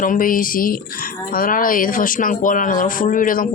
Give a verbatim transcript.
ரொம்ப ஈஸி. அதனால் இது ஃபஸ்ட் நாங்கள் போகலான்னு ஃபுல் வீடியோ தான்